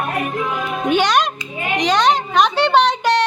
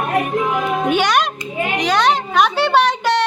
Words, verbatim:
Yeah? Yeah? Happy birthday!